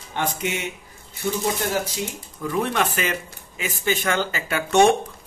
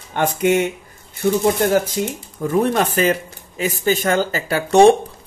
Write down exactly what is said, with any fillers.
আজকে শুরু করতে যাচ্ছি রুই মাছের স্পেশাল একটা টোপ।